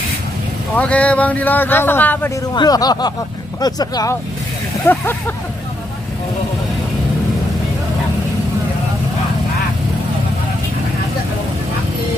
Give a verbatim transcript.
Oke Bang Dila. Masak apa di rumah? Masak apa?